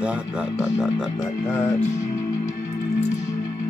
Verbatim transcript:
that, that, that, that, that, that, that.